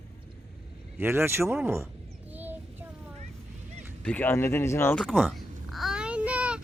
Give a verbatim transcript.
Yerler çamur mu? Yer çamur. Peki anneden izin aldık mı?